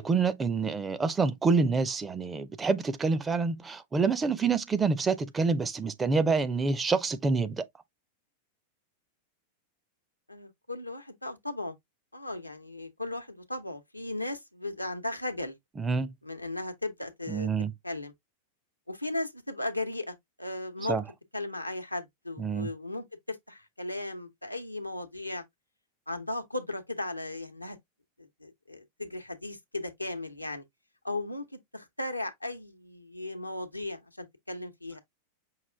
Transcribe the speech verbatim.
كون إن أصلًا كل الناس يعني بتحب تتكلّم فعلًا والّا مثلًا في ناس كده نِفْسها تتكلّم بس مستنية بقى إن إيه، الشخص التاني يبدأ؟ آآ كل واحد بقى وطبعه، آه، يعني كل واحد وطبعه، في ناس بيبقى عندها خجل إمم، من إنها تبدأ ت إمم، تتكلم، وفي ناس بتبقى جريئة، آآ ممكن صح، تتكلم مع أي حد و إمم، وممكن تفتح كلام في أي مواضيع، عندها قدرة كده على يعني إنها ت ت ت تجري حديث كده كامل يعني، أو ممكن تخترع أي مواضيع عشان تتكلم فيها.